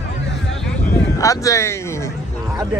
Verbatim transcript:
Ada. Ada.